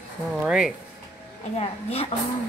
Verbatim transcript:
All right. I got yeah. Oh.